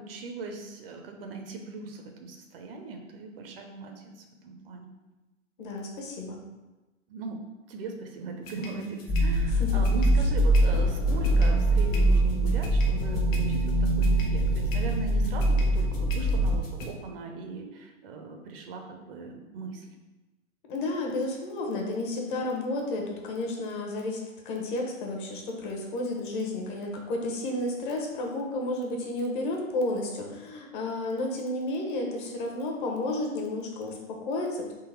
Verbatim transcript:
Училась, э, как бы найти плюсы в этом состоянии. Ты большая молодец в этом плане. Да, спасибо. Ну, тебе спасибо, это ты молодец. А, ну скажи, вот э, сколько в среднем нужно гулять, чтобы получить вот такой эффект? Ведь, наверное, не сразу ты только вот вышла на воздух, опана, и э, пришла как бы мысль. Да, безусловно, это не всегда работает. Тут, конечно, зависит от контекста вообще, что происходит в жизни. Коне- Какой-то сильный стресс, прогулка, может быть, и не уберет полностью, а, но тем не менее это все равно поможет немножко успокоиться,